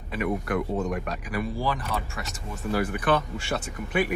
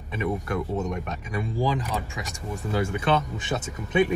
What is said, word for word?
and it will go all the way back. And then one hard press towards the nose of the car will shut it completely.